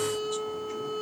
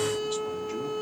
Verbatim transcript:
(no speech)